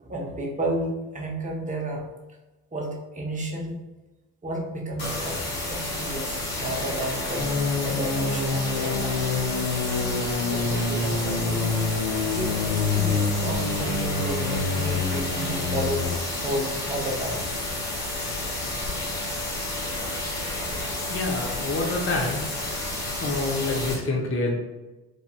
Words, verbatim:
When people anchor their uh, worth initial work becomes continuous rather than recognition. The conclusions are clear. Simplicity is often equated to double force all the time. Yeah, over the time, uh, like this can create